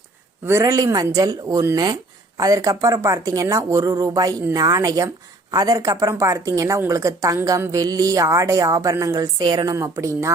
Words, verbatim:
விரலி மஞ்சள் ஒன்று, அதற்கப்புறம் பார்த்தீங்கன்னா ஒரு ரூபாய் நாணயம், அதற்கப்புறம் பார்த்தீங்கன்னா உங்களுக்கு தங்கம் வெள்ளி ஆடை ஆபரணங்கள் சேரணும் அப்படின்னா